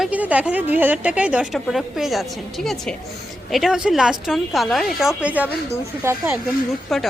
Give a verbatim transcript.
কিন্তু দেখা যায় দুই হাজার টাকায় দশটা প্রোডাক্ট পেয়ে যাচ্ছেন, ঠিক আছে। এটা হচ্ছে লাস্ট অন কালার, এটাও পেয়ে যাবেন দুশো টাকা, একদম লুটপাট